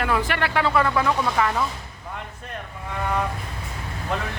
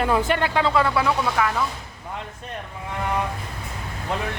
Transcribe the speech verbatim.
Ano, sir, nagtanong ka ng paano kung magkano? Mahal, sir, mga walong